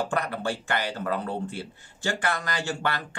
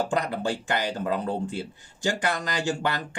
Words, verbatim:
ប្រាស់ដើម្បីកែតម្រង់ដូមទៀតចឹងកាលណាយើងបាន